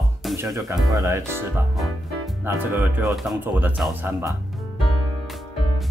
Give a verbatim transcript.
我们现在就赶快来吃吧，哦，那这个就当做我的早餐吧。